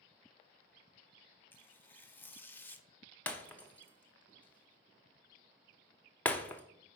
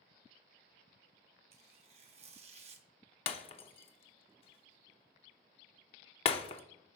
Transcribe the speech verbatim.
(no speech)